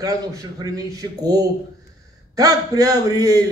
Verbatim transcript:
канувших временщиков, как приобрели